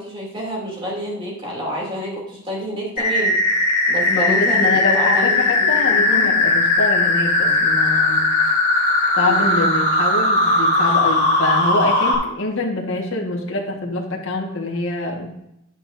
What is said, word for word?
شايفاها مش غالية هناك، لو عايشة هناك وبتشتغلي هناك تمام، بس ما لو انت ممكن، ما انا لو عارفة حتى ممكن ابقى بشتغل هناك، بس ما صعب انه يتحول، صعب قوي. فهو I think England ما فيهاش المشكلة بتاعت البلوكed account اللي هي